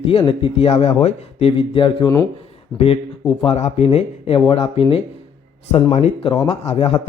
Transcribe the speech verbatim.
તિથિ અને તિથિ આવ્યા હોય તે વિદ્યાર્થીઓનું ભેટ ઉપહાર આપીને એવોર્ડ આપીને સન્માનિત કરવામાં આવ્યા હતા।